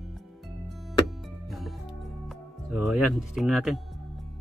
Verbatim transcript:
Yan. So ayan, testing natin.